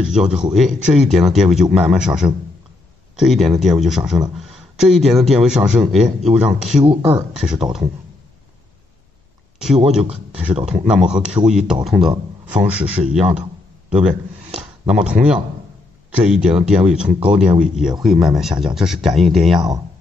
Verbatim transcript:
比较之后，哎，这一点的点位就慢慢上升，这一点的点位就上升了，这一点的点位上升，哎，又让 Q 二 开始倒通 ，Q 二 就开始倒通，那么和 Q 一 倒通的方式是一样的，对不对？那么同样，这一点的点位从高点位也会慢慢下降，这是感应电压啊。